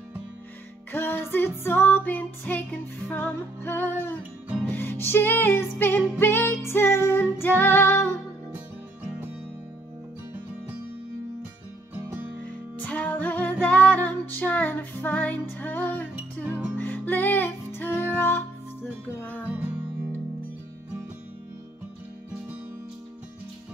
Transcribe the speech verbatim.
'cause it's all been taken from her. She's been beaten down. Tell her that I'm trying to find her, to lift her off the ground.